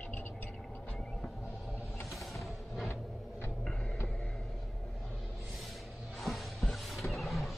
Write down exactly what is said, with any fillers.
(no speech)